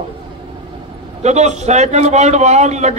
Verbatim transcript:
ਜਦੋਂ second world war